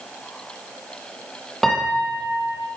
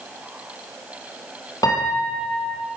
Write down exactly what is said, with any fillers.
(no speech)